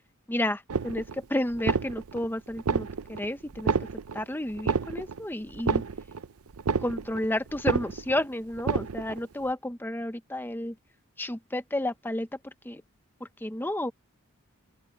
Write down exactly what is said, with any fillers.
Mira, tenés que aprender que no todo va a salir como tú querés y tenés que aceptarlo y vivir con eso y, y controlar tus emociones, ¿no? O sea, no te voy a comprar ahorita el chupete, la paleta porque, porque no.